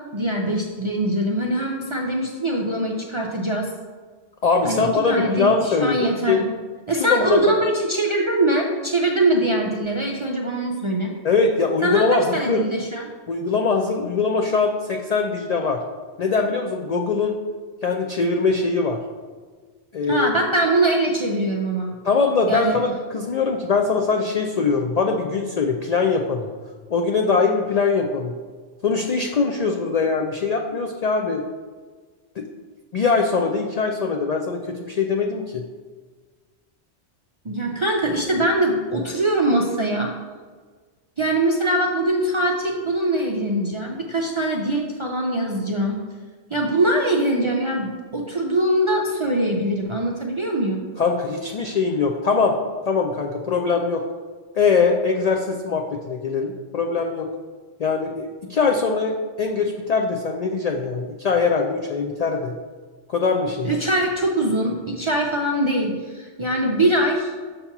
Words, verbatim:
Diğer değiştirilerini indirelim. Hani hem sen demiştin ya uygulamayı çıkartacağız. Abi hani sen bana bir plan söyle. E sen uygulamayı için çevirdin mi? Çevirdin mi diğer dillere? İlk önce bana onu söyle. Evet ya uygulama hazır. Sen kaç tane dilde şu an? Uygulama hazır. Uygulama şu an seksen dilde var. Neden biliyor musun? Google'un kendi çevirme şeyi var. Ee, ha bak ben bunu elle çeviriyorum ama. Tamam da yani... ben sana kızmıyorum ki. Ben sana sadece şey soruyorum. Bana bir gün söyle. Plan yapalım. O güne dair bir plan yapalım. Sonuçta iş konuşuyoruz burada yani. Bir şey yapmıyoruz ki abi. Bir ay sonra da iki ay sonra da ben sana kötü bir şey demedim ki. Ya kanka işte ben de oturuyorum masaya. Yani mesela bak bugün tatil, bununla ilgileneceğim. Birkaç tane diyet falan yazacağım. Ya bunlarla ilgileneceğim ya. Oturduğumda söyleyebilirim. Anlatabiliyor muyum? Kanka hiçbir şeyin yok. Tamam. Tamam kanka. Problem yok. Eee egzersiz muhabbetine gelelim. Problem yok. Yani iki ay sonra en geç biter desen ne diyeceksin yani? İki ay herhalde üç ay biter de. O kadar bir şey. Üç aylık çok uzun. İki ay falan değil. Yani bir ay